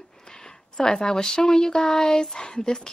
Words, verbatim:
So as I was showing you guys, this